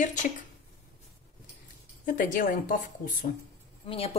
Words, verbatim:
перчик. Это делаем по вкусу. У меня